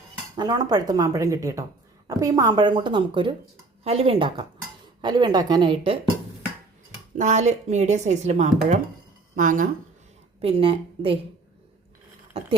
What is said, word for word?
നല്ലോണം പഴുത്ത മാമ്പഴം കിട്ടി കേട്ടോ. അപ്പോൾ ഈ മാമ്പഴം കൊണ്ട് നമുക്കൊരു ഹലുവ ഉണ്ടാക്കാം. ഹലുവ ഉണ്ടാക്കാനായിട്ട് നാല് മീഡിയം സൈസിൽ മാമ്പഴം, മാങ്ങ, പിന്നെ ദേ